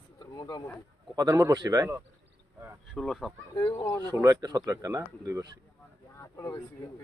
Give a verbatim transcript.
কতদিন মোট বসছি ভাই? ষোলো সতেরো ষোলো একটা সতেরো একটা না দুই বছর।